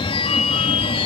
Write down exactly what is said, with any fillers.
(no speech)